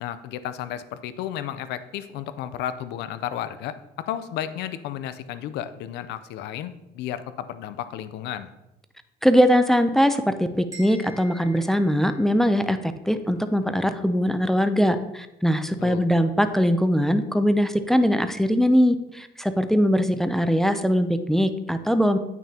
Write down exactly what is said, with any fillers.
Nah, kegiatan santai seperti itu memang efektif untuk mempererat hubungan antar warga atau sebaiknya dikombinasikan juga dengan aksi lain biar tetap berdampak ke lingkungan. Kegiatan santai seperti piknik atau makan bersama memang ya efektif untuk mempererat hubungan antar warga. Nah, supaya Betul. berdampak ke lingkungan, kombinasikan dengan aksi ringan nih, seperti membersihkan area sebelum piknik atau bawa